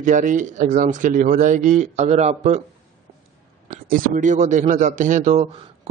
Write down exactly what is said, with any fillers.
तैयारी एग्ज़ाम्स के लिए हो जाएगी। अगर आप इस वीडियो को देखना चाहते हैं तो